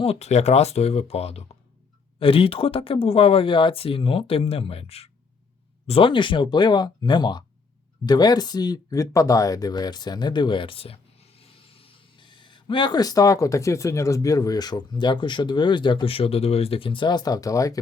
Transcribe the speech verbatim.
От якраз той випадок. Рідко таке буває в авіації, але тим не менш. Зовнішнього впливу нема. Диверсії відпадає диверсія, не диверсія. Ну, якось так. Отакий сьогодні розбір вийшов. Дякую, що дивились, дякую, що додивились до кінця. Ставте лайки.